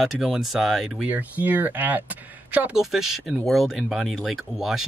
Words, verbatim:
to go inside. We are here at Tropical Fish and World in Bonnie Lake, Washington.